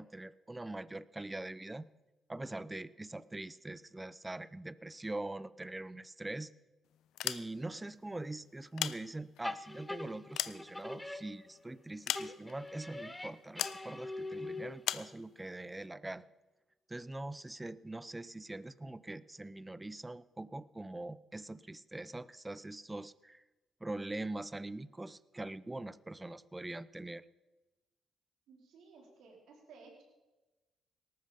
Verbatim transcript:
tener una mayor calidad de vida, a pesar de estar tristes, quizás estar en depresión o tener un estrés. Y no sé, es como, dis- es como que dicen, ah, si ya tengo lo otro solucionado, si estoy triste, si estoy mal, eso no importa, lo que importa es que tengo dinero y puedo hacer lo que dé de la gana. Entonces no sé si, no sé si sientes como que se minoriza un poco como esta tristeza o quizás estos problemas anímicos que algunas personas podrían tener. Sí, es que este hecho